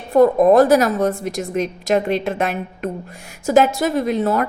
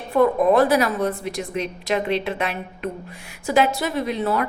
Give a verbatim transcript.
for all the numbers which is great, which are greater than two. So that's why we will not